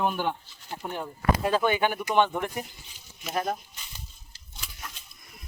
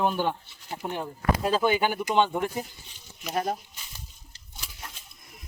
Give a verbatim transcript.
বন্ধুরা এখনই হবে। এই দেখো এখানে দুটো মাছ ধরেছে, দেখা দাও।